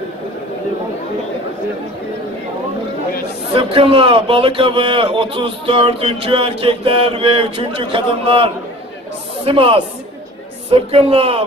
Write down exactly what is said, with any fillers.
Sıfkılı balık avı otuz dördüncü erkekler ve üçüncü kadınlar Simas Sıfkılı